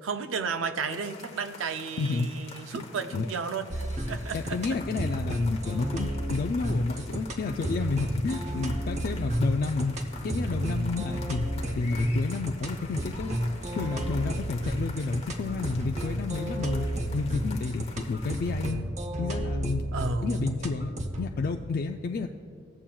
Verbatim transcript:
Không biết đường nào mà chạy đây, đang chạy suốt và chung giờ luôn. Em, em nghĩ là cái này là, là cũng giống nhau ở mọi chỗ. Thế là chỗ em thì các sếp là đầu năm, cái là đầu năm lại thì thì mà đến cuối năm mà có một cái thành tích tốt, thường là đầu năm phải chạy luôn từ đầu chứ không ai thì đến cuối năm mới bắt đầu mình dừng ở đây để đủ cái pê i. Thực ra là ờ. Cái là bình thường, ở đâu cũng thế. Em nghĩ là